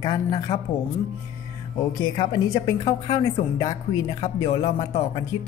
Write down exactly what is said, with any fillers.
กันนะครับผมโอเคครับอันนี้จะเป็นคร่าวๆในส่วน Dark Queen นะครับเดี๋ยวเรามาต่อกันที่